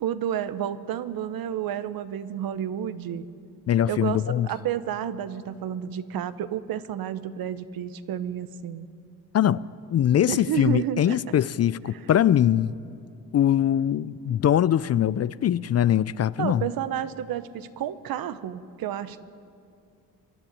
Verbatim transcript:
O do, É- voltando, né? O Era Uma Vez em Hollywood. Melhor Eu filme do gosto, mundo. apesar da gente estar falando de DiCaprio, o personagem do Brad Pitt, pra mim, assim. Ah, não. Nesse filme em específico, pra mim, o dono do filme é o Brad Pitt, não é nem o DiCaprio, Não, o não. personagem do Brad Pitt com carro, que eu acho